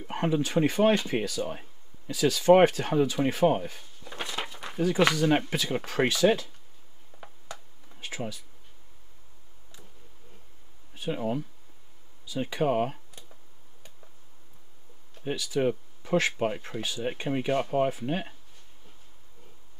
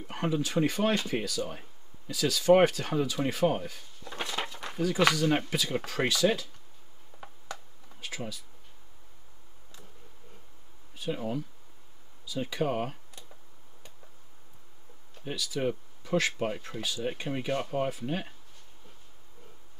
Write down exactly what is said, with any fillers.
one hundred twenty-five P S I. It says five to one hundred twenty-five. Is it because it's in that particular preset? Let's try this. Turn it on. It's in a car. Let's do a push bike preset. Can we go up higher from that?